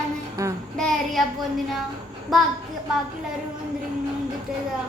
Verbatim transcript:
diarrhoea പൊന്തിന ബാക്കി ബാക്കിയുള്ളവരും എന്തിനും എന്തിട്ടതാ